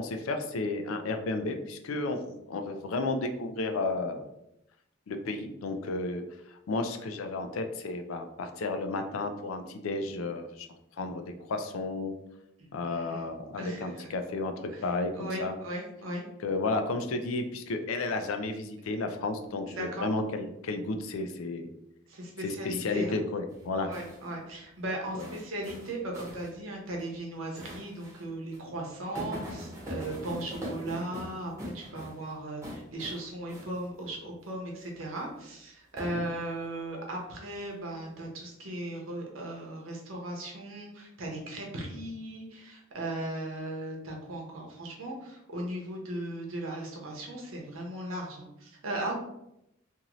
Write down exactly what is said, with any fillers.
On sait faire, c'est un Airbnb, puisqu'on on veut vraiment découvrir euh, le pays. Donc, euh, moi, ce que j'avais en tête, c'est bah, partir le matin pour un petit déj, euh, genre prendre des croissants euh, avec un petit café ou un truc pareil, comme Oui, ça. oui, oui. Que, voilà, comme je te dis, puisque elle, elle a jamais visité la France, donc je veux D'accord. vraiment qu'elle qu'elle goûte ses, ses, C'est ses spécialité. spécialités, quoi. Ouais, Voilà. ouais. Ben, en spécialité, bah, comme tu as dit, hein, tu as les viennoiseries, donc euh, les croissants, euh, pain au chocolat, après tu vas avoir euh, les chaussons et pommes, aux, ch- aux pommes, et cetera. Euh, après, bah, tu as tout ce qui est re- euh, restauration, tu as les crêperies, euh, tu as quoi encore? Franchement, au niveau de, de la restauration, c'est vraiment large, hein. Euh, ah,